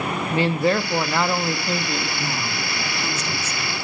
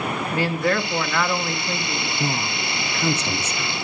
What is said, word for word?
Men therefore not only painted... Law. Constance.